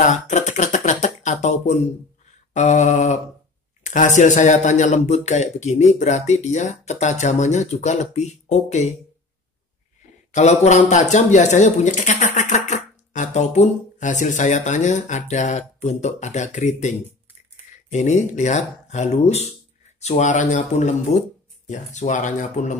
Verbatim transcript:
kretek-kretek-kretek ataupun uh, hasil sayatannya lembut kayak begini, berarti dia ketajamannya juga lebih oke. Okay. Kalau kurang tajam biasanya punya krek-krek-krek ataupun hasil sayatannya ada bentuk ada geriting. Ini lihat halus, suaranya pun lembut, ya suaranya pun lembut.